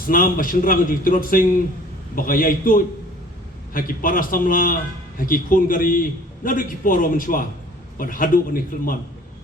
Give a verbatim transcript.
Snam bashinrang jiktirot sing bagayay tu haki para samla haki kun gari nadu kiporo menswa pada haduk ni kelmat